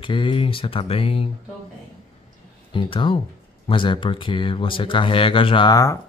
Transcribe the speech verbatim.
Ok, você tá bem? Tô bem. Então, mas é porque você carrega já